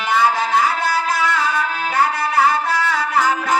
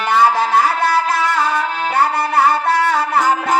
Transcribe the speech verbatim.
నాద నాద నా ప్రాణ నాద నా